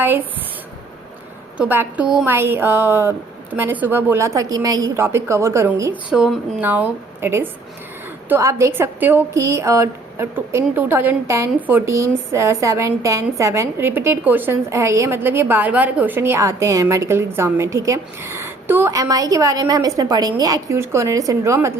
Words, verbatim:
Guys, तो back to my, तो मैंने सुबह बोला था कि मैं ये टॉपिक कवर करूँगी, सो नाउ इट इज़। तो आप देख सकते हो कि इन two thousand ten, fourteen, seven, ten, seven repeated question है ये, मतलब ये बार बार क्वेश्चन ये आते हैं मेडिकल एग्जाम में, ठीक है। तो एम आई के बारे में हम इसमें पढ़ेंगे, एक्यूट कोरोनरी सिंड्रोम, मतलब